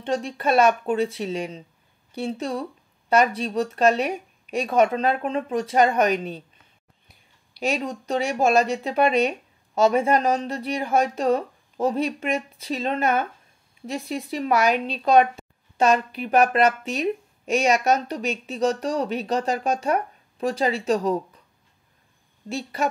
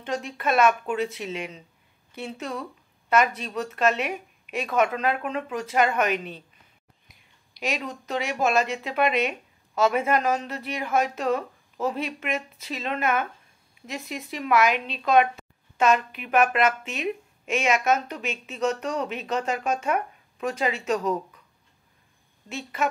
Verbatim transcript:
দীক্ষা লাভ করেছিলেন, কিন্তু তার জীবৎকালে এই ঘটনার কোনো প্রচার হয়নি। এর উত্তরে বলা যেতে পারে অভেদানন্দজির হয়তো অভিপ্রেত ছিল না যে শ্রী শ্রী মায়ের নিকট তার কৃপা প্রাপ্তির এই একান্ত ব্যক্তিগত অভিজ্ঞতার কথা প্রচারিত হোক। দীক্ষা